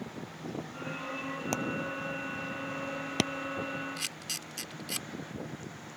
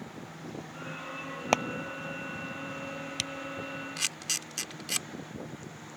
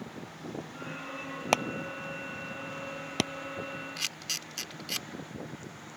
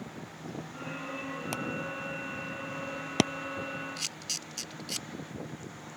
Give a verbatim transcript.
(no speech)